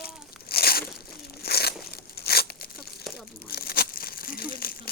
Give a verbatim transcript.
Çok istiyordum onu.